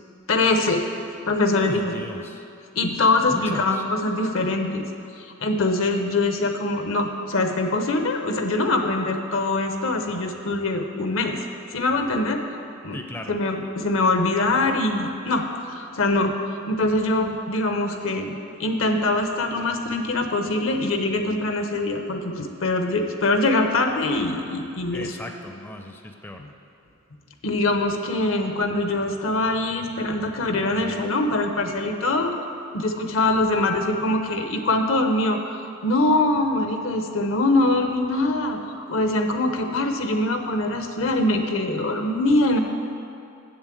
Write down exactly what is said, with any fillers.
trece profesores diferentes y todos explicaban cosas diferentes. Entonces yo decía como, no, o sea, está imposible, o sea, yo no me voy a aprender todo esto así yo estudié un mes, ¿sí me hago entender? Sí, claro. Se me, se me va a olvidar y no, o sea, no. Entonces yo, digamos que intentaba estar lo más tranquila posible y yo llegué temprano ese día porque pues peor, peor llegar tarde y... y, y Exacto, no, eso sí es peor. Y digamos que cuando yo estaba ahí esperando a que abrieran el salón para el parcial y todo, yo escuchaba a los demás decir como que, ¿y cuánto durmió? No, marica, este, no, no dormí nada. O decían como que, parce, yo me iba a poner a estudiar y me quedé dormida.